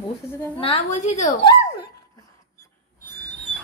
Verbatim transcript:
বসেছে না বলছি তো